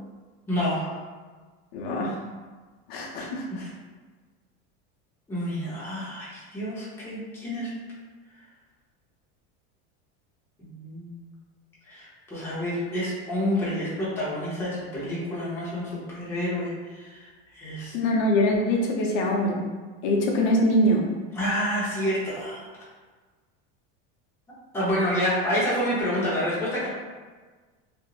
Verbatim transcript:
No. Mira, ay, Dios, ¿qué, quién es? Mm, Pues a ver, es hombre, es protagonista de su película, no es un superhéroe. Es... No, no, yo no he dicho que sea hombre. He dicho que no es niño. Ah, cierto. Ah, bueno, ya, ahí esa fue mi pregunta. ¿La respuesta qué?